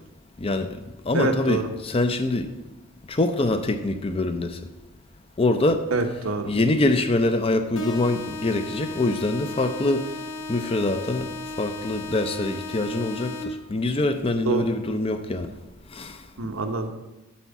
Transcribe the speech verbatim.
Yani ama evet, tabii doğru. Sen şimdi çok daha teknik bir bölümdesin. Orada evet, yeni gelişmelere ayak uydurman gerekecek. O yüzden de farklı müfredata, farklı derslere ihtiyacın olacaktır. İngilizce öğretmenliğinde öyle bir durum yok yani. Hı, anladım.